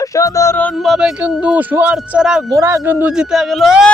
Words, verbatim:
সাধারণ ভাবে কিন্তু শুয়ার ছাড়া ঘোড়া কিন্তু জিতে গেল।